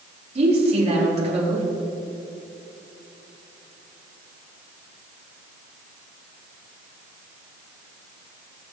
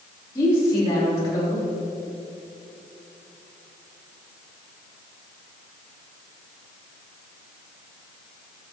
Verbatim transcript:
Do you see that old cove?